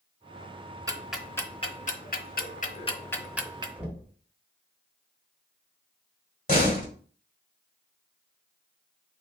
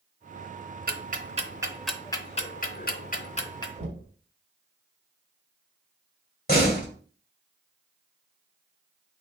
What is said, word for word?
(no speech)